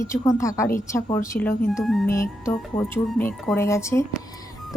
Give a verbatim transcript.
কিছুক্ষণ থাকার ইচ্ছা করছিল, কিন্তু মেঘ তো প্রচুর মেঘ করে গেছে।